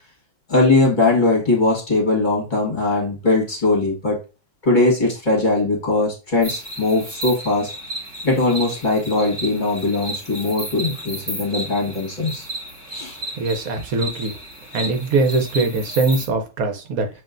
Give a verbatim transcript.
Earlier, brand loyalty was stable long term and built slowly, but today's it's fragile because trends move so fast. It almost like loyalty now belongs to more to influencers than the brand themselves. Yes, absolutely. And influencers create a sense of trust that